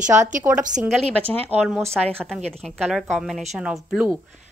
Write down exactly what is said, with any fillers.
इशाद के कोड अब सिंगल ही बचे हैं, ऑलमोस्ट सारे ख़त्म। ये देखें कलर कॉम्बिनेशन ऑफ ब्लू